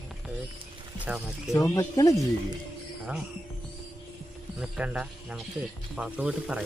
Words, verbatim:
ചുമക്കണ ജീവി ആ നിക്കണ്ട നമുക്ക് പുറത്തു പോയിട്ട് പറയാം.